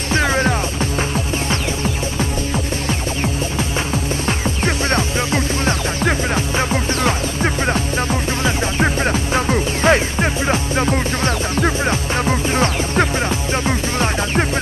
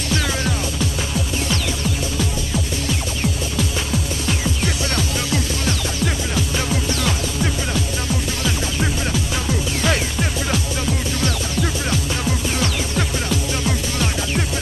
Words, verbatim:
Stir it up. Dip it up, now move to the left side. Dip it up, now move to the right. Dip it up, now move to the left side. Dip it up, now move. Hey, dip it up, now move to the left side. Dip it up, now move to the right. Dip it up, now move to the right. Dip it up.